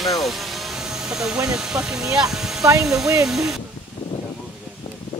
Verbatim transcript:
else. But the wind is fucking me up. Fighting the wind.